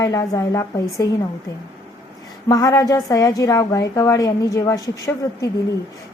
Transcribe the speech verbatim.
जायला पैसेही नव्हते. महाराजा सयाजीराव गायकवाड यांनी जेव्हा शिष्यवृत्ती दिली